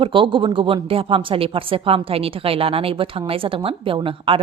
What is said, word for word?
फोरखौ गुबुन गुबुन देहा फाहामसालि फारसे फाहामथायनि थाखाय लानानैबो थांनाय जादोंमोन बेयावनो आरो